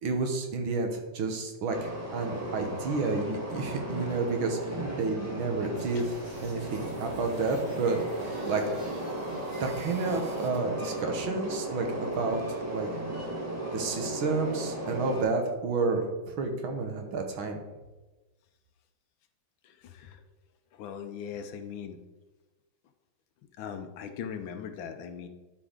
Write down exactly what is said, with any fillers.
it was in the end just like an idea, you, you know, because they never did anything about that. But like that kind of uh, discussions, like about like the systems and all that, were pretty common at that time. Well, yes, I mean, um, I can remember that. I mean,